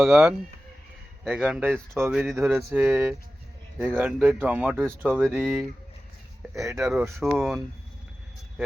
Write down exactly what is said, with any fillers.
বাগান, এখানটায় স্ট্রবেরি ধরেছে, এখানটায় টমেটো, স্ট্রবেরি, এটা রসুন।